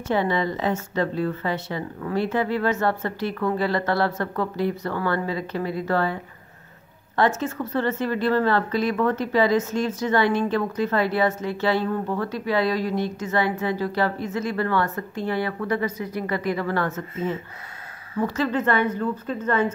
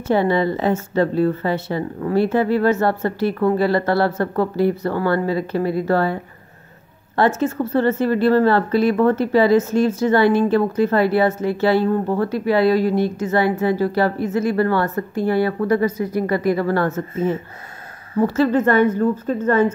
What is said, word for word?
Channel S W fashion. उम्मीद है viewers आप सब ठीक होंगे। अल्लाह ताला आप सबको अपने हिफ्ज़ व अमान में रखे, मेरी दुआ है। आज की इस खूबसूरत सी वीडियो में मैं आपके लिए बहुत ही प्यारे स्लीव्स डिज़ाइनिंग के मुख्तलिफ आइडियाज़ लेके आई हूँ। बहुत ही प्यारे और यूनिक डिज़ाइन हैं जो कि आप इजीली बनवा सकती हैं या खुद अगर स्टिचिंग करती हैं तो बना सकती हैं। मुख्तलिफ डिज़ाइन लूप्स के डिज़ाइन